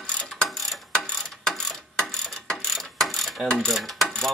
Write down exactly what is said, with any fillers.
and the